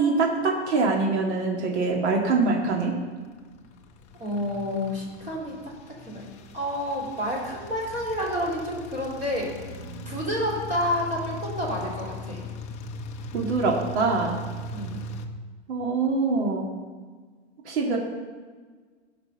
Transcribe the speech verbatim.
딱딱해 아니면은 되게 말캉말캉해? 어, 식감이 딱딱해. 어, 말캉말캉이라 그러긴 좀 그런데 부드럽다가 조금 더 맞을 것 같아. 부드럽다. 음. 오, 혹시 그